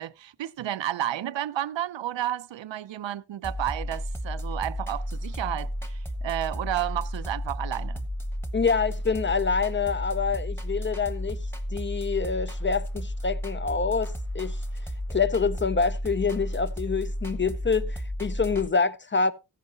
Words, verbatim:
Bist du denn alleine beim Wandern oder hast du immer jemanden dabei, das also einfach auch zur Sicherheit, äh, oder machst du es einfach alleine? Ja, ich bin alleine, aber ich wähle dann nicht die äh, schwersten Strecken aus. Ich klettere zum Beispiel hier nicht auf die höchsten Gipfel. Wie ich schon gesagt habe,